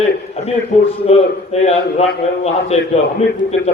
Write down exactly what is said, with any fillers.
हमीरपुर वहाँ से हमीरपुर के